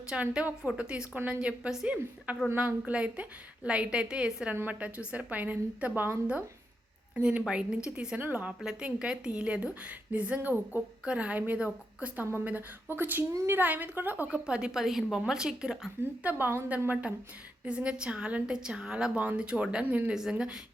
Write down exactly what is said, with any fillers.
వచ్చా అంటే ఒక ఫోటో తీసుకోండి అని చెప్పేసి అక్కడ ఉన్న అంకుల్ అయితే లైట్ అయితే వేసారనమాట. చూసారు పైన ఎంత బాగుందో. నేను బయట నుంచి తీసాను, లోపలైతే ఇంకా తీయలేదు. నిజంగా ఒక్కొక్క రాయి మీద ఒక్కొక్క స్తంభం మీద ఒక చిన్ని రాయి మీద కూడా ఒక పది పదిహేను బొమ్మలు చెక్కారు. అంత బాగుందనమాట. నిజంగా చాలా అంటే చాలా బాగుంది చూడడానికి. నేను నిజంగా